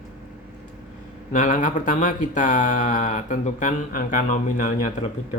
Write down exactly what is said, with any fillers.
Nah, langkah pertama kita tentukan angka nominalnya terlebih